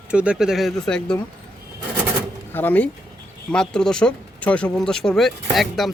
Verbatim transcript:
চোদ্দ একটা দেখা যাইতেছে একদম হারামি, মাত্র দর্শক ছয়শো পঞ্চাশ পড়বে, একদম